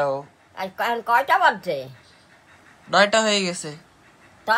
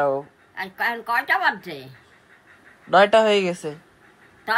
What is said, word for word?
কয়টা বাজছে? নয়টা হয়ে গেছে।